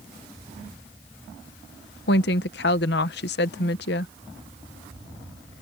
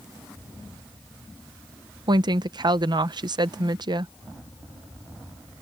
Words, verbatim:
Pointing to Calganach, she said to Mitya.